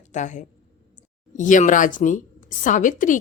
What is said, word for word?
है। यमराज ने सावित्री